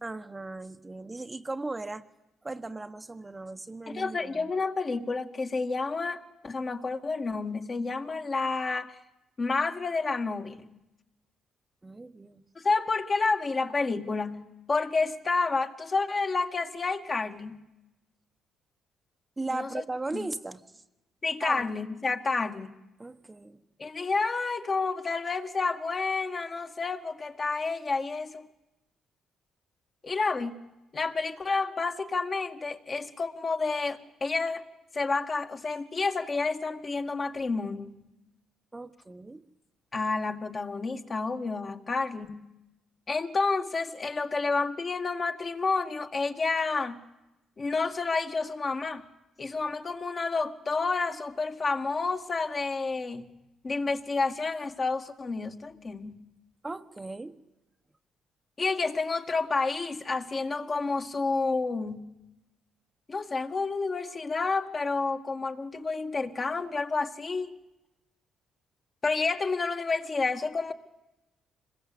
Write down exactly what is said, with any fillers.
Ajá, entiendo. ¿Y, y cómo era? Cuéntamela más o menos, a ver si me Entonces, yo vi animo. una película que se llama, o sea, me acuerdo del nombre, se llama La Madre de la Novia. Ay, ¿Tú Dios. sabes por qué la vi la película? Porque estaba, ¿tú sabes la que hacía iCarly? La No sé si... protagonista. Sí, Ah, Carly, o sea, Carly. ok. Y dije, ay, como tal vez sea buena, no sé, porque está ella y eso. Y la vi. La película básicamente es como de, ella se va a, ca- o sea, empieza que ya le están pidiendo matrimonio Ok. a la protagonista, obvio, a Carly. Entonces, en lo que le van pidiendo matrimonio, ella no se lo ha dicho a su mamá. Y su mamá es como una doctora súper famosa de, de investigación en Estados Unidos, ¿tú entiendes? Ok. Y ella está en otro país haciendo como su, no sé, algo de la universidad, pero como algún tipo de intercambio, algo así. Pero ella terminó la universidad, eso es como